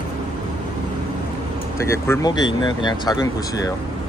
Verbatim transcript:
되게 골목에 있는 그냥 작은 곳이에요.